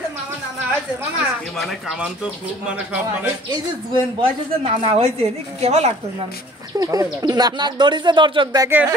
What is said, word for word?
মামা নানা হয়েছে মামা মানে কামান তো খুব মানে সব মানে এই যে জুয়েন বয়সে যে নানা হয়েছে কেমন লাগতো নানা নানা দড়িছে দর্শক দেখে